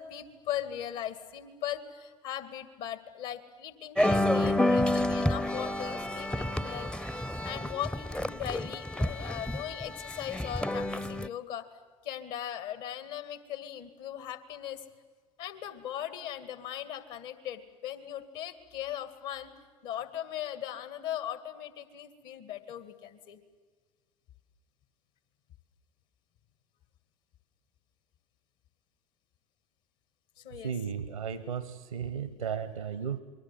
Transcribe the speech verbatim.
people realize simple habit but like eating healthy, drinking enough water, sleeping well, and walking daily, uh, doing exercise or practicing yoga can dy- dynamically improve happiness, and the body and the mind are connected. When you take care of one, the automa- the another automatically feel better, we can say. So yes. See, I must say that uh, you